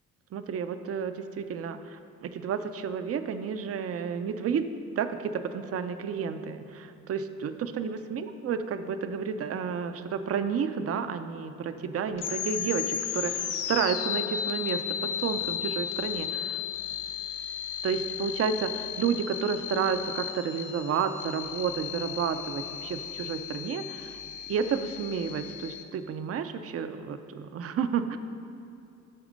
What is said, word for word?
Смотри, вот, э, действительно, эти двадцать человек, они же не твои, да, какие-то потенциальные клиенты. То есть т то, что они высмеивают, как бы это говорит, э, что-то про них, да, а не про тебя и не про тех девочек, которые стараются найти свое место под солнцем в чужой стране. То есть, получается, люди, которые стараются как-то реализоваться, работать, зарабатывать вообще в чужой стране, и это высмеивается. То есть ты понимаешь вообще, вот,